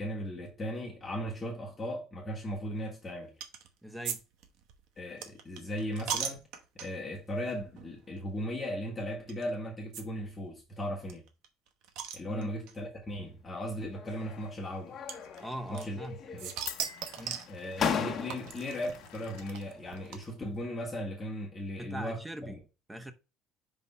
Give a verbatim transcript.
الجانب التاني عملت شويه اخطاء ما كانش المفروض ان هي تتعمل. زي آه زي مثلا آه الطريقه الهجوميه اللي انت لعبت بيها لما انت جبت جون الفوز بتاع رافينيا، اللي هو لما جبت ثلاثة اتنين. انا قصدي بتكلم انا في ماتش العوده. اه ماتش اه آه ليه ليه لعبت بطريقه هجوميه؟ يعني شفت الجون مثلا اللي كان اللي بتاع اللي هو شيربي في اخر